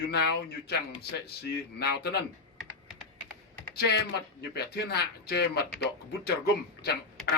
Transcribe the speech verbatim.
nào như chẳng sẽ xì nào tên ân che mặt như bẻ thiên hạ che mặt độ bút char gum chẳng